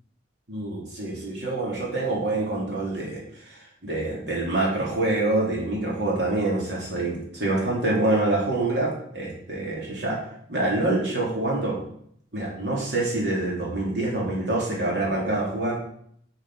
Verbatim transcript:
Mm, sí, sí, yo, bueno, yo tengo buen control de, de- del macrojuego, del microjuego también, o sea, soy, soy bastante bueno en la jungla. Este, yo ya, mira, el LOL llevo jugando, mira, no sé si desde dos mil diez, dos mil doce que habré arrancado a jugar.